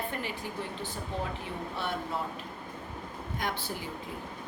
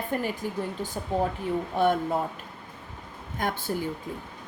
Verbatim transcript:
definitely going to support you a lot. Absolutely.